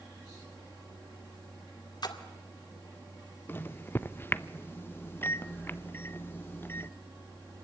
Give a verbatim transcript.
(no speech)